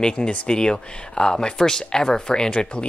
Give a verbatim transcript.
making this video, uh, my first ever for Android Police.